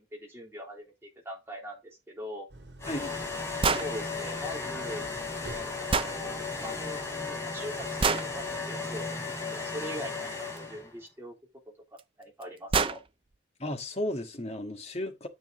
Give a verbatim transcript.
向けて準備を始めていく段階なんですけど、はい、そうですね、まず、あの、就活とかってそれ以外に準備しておくこととか何かありますか？あ、そうですね。あの、就活、